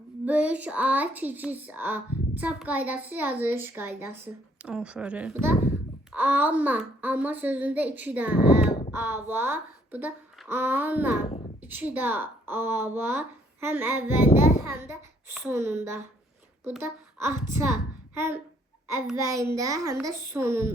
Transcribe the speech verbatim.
Böyük A, kiçik A. Çap qaydası, yazılış qaydası. Aferin. Bu da amma. Amma sözündə iki dənə A var. Bu da ana. İki də A var. Həm əvvəldə, həm də sonunda. Bu da ata. Həm əvvəlində, həm də sonunda.